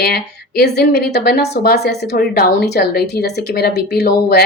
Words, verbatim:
हैं। इस दिन मेरी तबीयत ना सुबह से ऐसे थोड़ी डाउन ही चल रही थी, जैसे कि मेरा बीपी लो हुआ है।